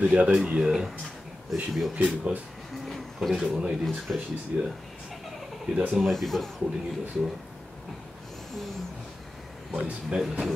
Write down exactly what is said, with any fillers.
The other ear, that should be okay because according to the owner, he didn't scratch his ear. He doesn't mind people holding it also. But it's bad also.